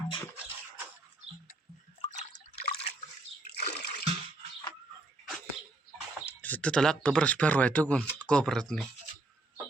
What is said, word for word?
तिथं लागतं ब्रश फिरवाय तो कोपऱ्यात नाही